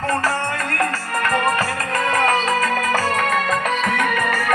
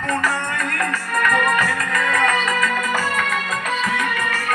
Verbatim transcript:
নাই